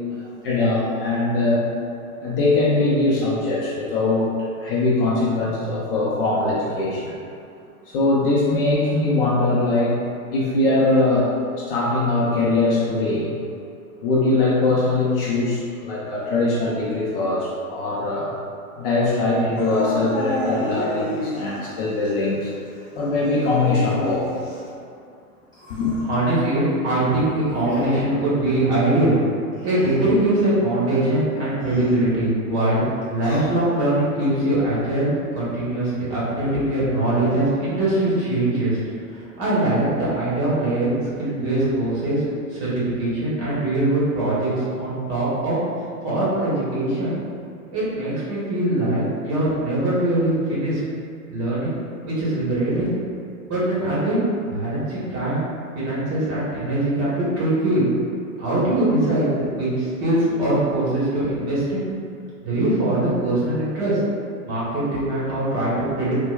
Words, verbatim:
read up, and uh, they can be new subjects without heavy consequences of uh, formal education. So this makes me wonder, like, if we are uh, starting our careers today, would you like personally choose like a traditional degree first, or uh, dive straight into a self-directed learnings and skill buildings, or maybe combination of both? Honestly, I think a combination could be ideal. A degree gives a foundation and credibility, while lifelong learning gives you agile, continuously updating your knowledge as industry changes. I like the idea of layering skill based courses, certification, and real world projects on top of formal education. It makes me feel like you're never really finished learning, which is liberating. But then again, balancing time, finances, and energy can be tricky. How do you decide which skills or courses to invest in? Do you follow personal interest, market demand, or try to predict